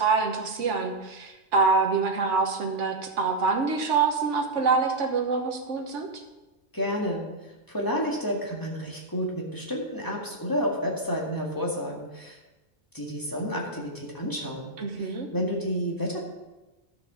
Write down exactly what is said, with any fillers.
total interessieren, äh, wie man herausfindet, äh, wann die Chancen auf Polarlichter besonders gut sind. Gerne. Polarlichter kann man recht gut mit bestimmten Apps oder auch Webseiten hervorsagen, die die Sonnenaktivität anschauen. Mhm. Wenn du die Wetter